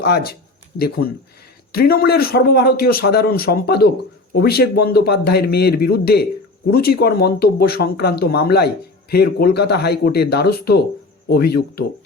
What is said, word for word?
আজ দেখুন, তৃণমূলের সর্বভারতীয় সাধারণ সম্পাদক অভিষেক বন্দ্যোপাধ্যায়ের মেয়ের বিরুদ্ধে কুরুচিকর মন্তব্য সংক্রান্ত মামলায় ফের কলকাতা হাইকোর্টের দ্বারস্থ অভিযুক্ত।